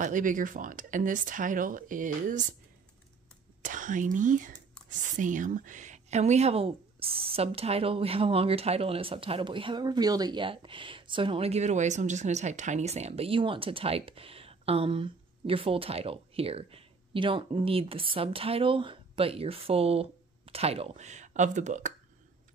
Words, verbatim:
slightly bigger font. And this title is Tiny Sam. And we have a subtitle. We have a longer title and a subtitle, but we haven't revealed it yet. So I don't want to give it away. So I'm just going to type Tiny Sam. But you want to type um, your full title here. You don't need the subtitle, but your full title of the book.